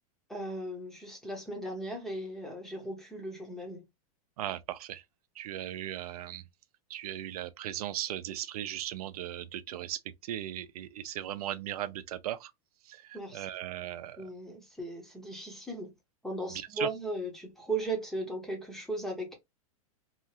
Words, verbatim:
Heu, juste la semaine dernière et heu, j'ai rompu le jour même. Ah parfait. Tu as eu, hem, tu as eu la présence, d'esprit justement de de te respecter et et et c'est vraiment admirable de ta part. Heu, Merci. Mais c'est c'est difficile. Pendant bien six sûr. mois, heu, tu te projettes, dans quelque chose avec